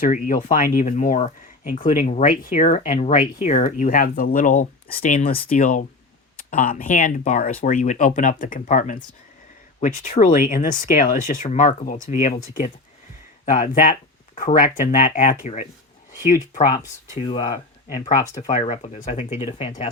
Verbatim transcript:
there you'll find even more, including right here and right here, you have the little stainless steel um, hand bars where you would open up the compartments, which truly, in this scale, is just remarkable to be able to get uh, that correct and that accurate. Huge props to, uh, and props to Fire Replicas. I think they did a fantastic